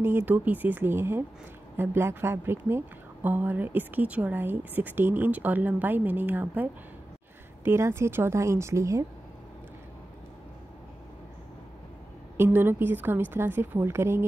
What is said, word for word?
ये दो पीसेस लिए हैं ब्लैक फैब्रिक में और इसकी चौड़ाई सोलह इंच और लंबाई मैंने यहाँ पर तेरह से चौदह इंच ली है। इन दोनों पीसेस को हम इस तरह से फोल्ड करेंगे।